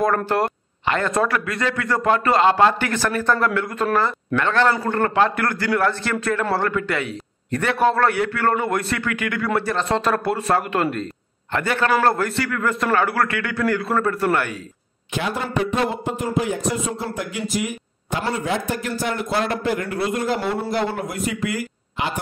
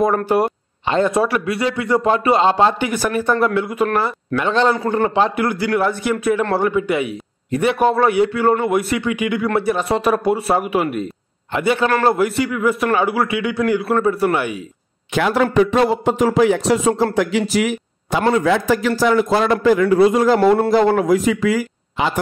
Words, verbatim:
పోవడంతో ఆయా చోట్ల బీజేపీతో పాటు ఆ పార్టీకి సన్నిహితంగా మెలుగుతున్న మెలగాలనుకుంటున్న పార్టీలు దీన్ని రాజకీయం చేయడం మొదలుపెట్టాయి. ఇదే కోవలో ఏపీలోనూ వైసీపీ టీడీపీ మధ్య రసవత్తర పోరు సాగుతోంది. అదే క్రమంలో వైసీపీ వేస్తున్న అడుగులు టీడీపీని ఇరుకున పెడుతున్నాయి. కేంద్రం పెట్రోల్ ఉత్పత్తులపై ఎక్సైజ్ సుంకం తగ్గించి తమను వ్యాట్ తగ్గించాలని కోరడంపై రెండు రోజులుగా మౌనంగా ఉన్న వైసీపీ ఆ